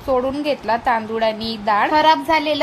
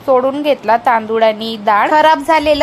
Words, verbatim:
सोडून घेतला तांदूळ आणि डाळ. खराब झालेला